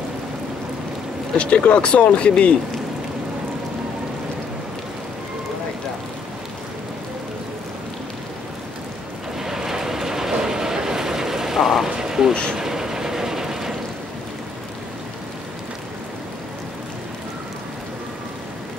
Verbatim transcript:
Ještě klaxon chybí. A už.